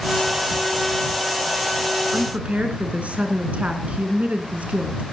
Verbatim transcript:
Unprepared for this sudden attack, he admitted his guilt.